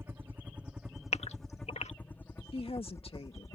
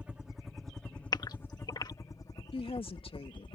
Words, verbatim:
He hesitated.